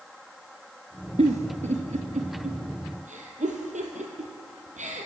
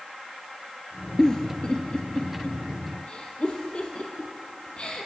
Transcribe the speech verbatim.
(no speech)